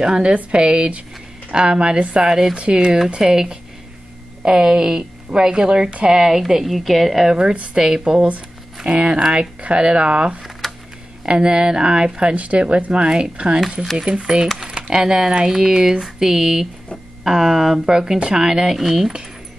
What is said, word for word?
On this page, um, I decided to take a regular tag that you get over at Staples, and I cut it off, and then I punched it with my punch, as you can see, and then I used the uh, Broken China ink